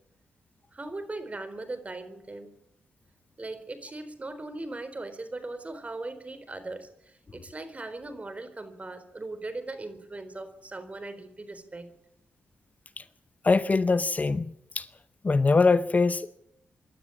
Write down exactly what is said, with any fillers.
How would my grandmother guide them? Like, it shapes not only my choices but also how I treat others. It's like having a moral compass rooted in the influence of someone I deeply respect. I feel the same. Whenever I face